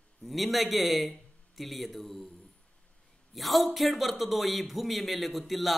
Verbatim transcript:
ನಿನಗೆ ತಿಳಿಯದು. ಯಾವ ಕೇಳು ಬರ್ತದೋ ಈ ಭೂಮಿಯ ಮೇಲೆ ಗೊತ್ತಿಲ್ಲ.